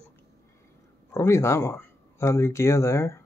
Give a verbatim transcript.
Probably that one. That new gear there.